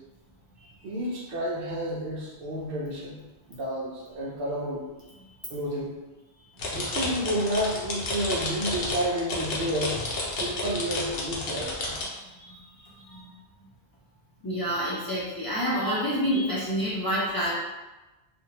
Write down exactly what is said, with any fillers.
Each tribe has its own tradition, dance, and colorful clothing. Rituals areas which uh, we decide in their simple yet rich acts. Yeah, exactly. I have always been fascinated by tribal